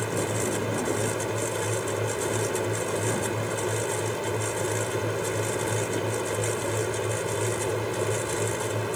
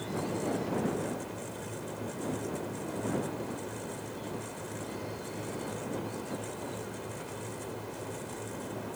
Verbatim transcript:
(no speech)